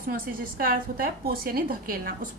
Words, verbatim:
osmosis जिसका अर्थ होता है पुश यानी धकेलना, उस